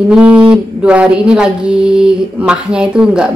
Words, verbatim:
Ini dua hari ini lagi mahnya itu nggak